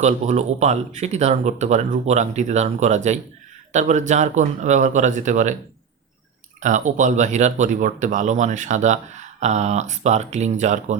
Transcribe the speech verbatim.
বিকল্প হলো ওপাল, সেটি ধারণ করতে পারেন, রূপোর আংটিতে ধারণ করা যায়। তারপরে জারকোন ব্যবহার করা যেতে পারে, ওপাল বা হীরার পরিবর্তে ভালো মানের সাদা স্পার্কলিং জারকোন